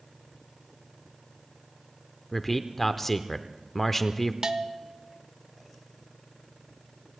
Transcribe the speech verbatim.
Repeat, top secret. Martian fever.